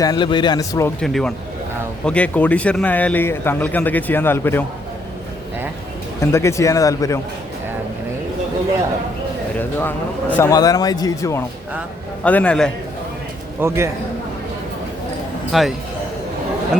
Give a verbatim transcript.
ചാനലിൻ്റെ പേര് Anas vlog twenty one. Okay, കോടീശ്വരനായാൽ താങ്കൾക്ക് എന്തൊക്കെ ചെയ്യാൻ താല്പര്യം? എന്തൊക്കെ ചെയ്യാനാണ് താല്പര്യം? സമാധാനമായി ജീവിച്ചു പോകണം, അതന്നെ അല്ലേ? Okay, hi.